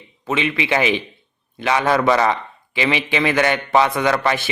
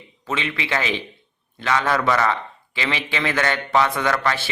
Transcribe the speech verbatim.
पुढील पीक आहे लाल हरभरा. कमीत कमी दरात पाच हजार पाचशे